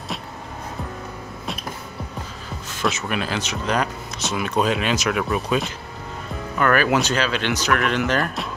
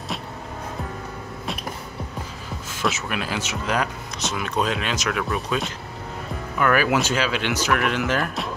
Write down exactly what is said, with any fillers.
First we're going to insert that, so let me go ahead and insert it real quick. Alright, once you have it inserted in there,